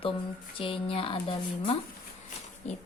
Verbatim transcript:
C-nya ada lima.